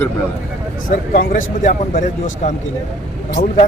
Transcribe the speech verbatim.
मिळालं. सर, काँग्रेसमध्ये आपण बरेच दिवस काम केले. राहुल गांधी